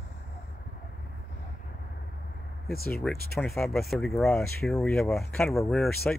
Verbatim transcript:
This is Rich twenty-five by thirty garage. Here we have a kind of a rare site